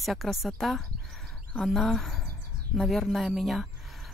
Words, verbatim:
Вся красота, она, наверное, меня